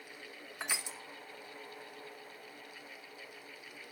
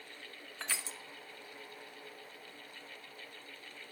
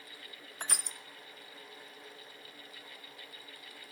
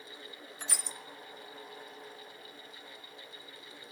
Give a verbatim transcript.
(no speech)